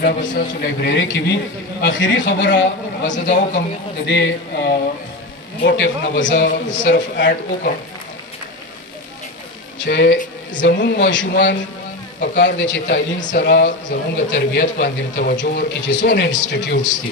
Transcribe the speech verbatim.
دا به ستاسو لایبرري کې وي. اخري خبره به زه دا وکړم د دې موټیف نه به زه صرف اډ وکړم چې زمونږ ماشومان پکار دی چې تعلیم سره زمونږ تربیت باندې توجه وکړي چې څونه انسټیټیوټس دي